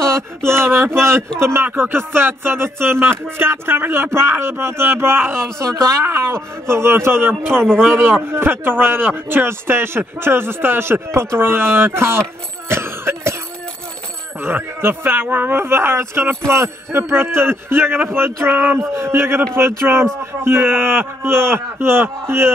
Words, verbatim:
ever play the micro cassettes on the cinema? Scott's coming to your party, but the bottom, so go! So they're telling you, turn the radio, pick the radio, choose the station, choose the station, put the radio on and call. The fat worm of ours gonna play the birthday. You're gonna play drums. You're gonna play drums. Yeah, yeah, yeah, yeah.